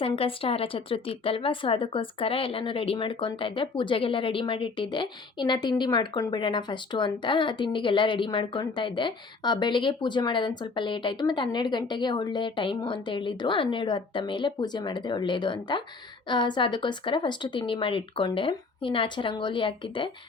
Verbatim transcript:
ಸಂಕಷ್ಟಹಾರ Chaturthi ಇತ್ತಲ್ವ, so ಅದಕ್ಕೋಸ್ಕರ ಎಲ್ಲನೂ ready ಮಾಡ್ಕೊತಾ ಇದ್ದೆ. ಪೂಜೆಗೆಲ್ಲ ರೆಡಿ ಮಾಡಿ ಇಟ್ಟಿದ್ದೆ. ಇನ್ನು ತಿಂಡಿ ಮಾಡ್ಕೊಂಡು ಬಿಡೋಣ ಫಸ್ಟು ಅಂತ ತಿಂಡಿಗೆಲ್ಲ ರೆಡಿ ಮಾಡ್ಕೊತಾ ಇದ್ದೆ. ಬೆಳಿಗ್ಗೆ ಪೂಜೆ ಮಾಡೋದೊಂದು ಸ್ವಲ್ಪ ಲೇಟ್ ಆಯಿತು. ಮತ್ತು ಹನ್ನೆರಡು ಗಂಟೆಗೆ ಒಳ್ಳೆ ಟೈಮು ಅಂತ ಹೇಳಿದರು. ಹನ್ನೆರಡು ಹತ್ತ ಮೇಲೆ ಪೂಜೆ ಮಾಡಿದ್ರೆ ಒಳ್ಳೆಯದು ಅಂತ. ಸೊ ಅದಕ್ಕೋಸ್ಕರ ಫಸ್ಟು ತಿಂಡಿ ಮಾಡಿ ಇಟ್ಕೊಂಡೆ. ಇನ್ನು ಆಚೆ ರಂಗೋಲಿ ಹಾಕಿದ್ದೆ.